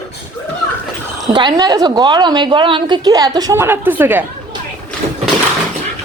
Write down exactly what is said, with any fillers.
গাইমা গেছে গরম, এই গরম আমাকে কি এত সময় লাগতেছে কে?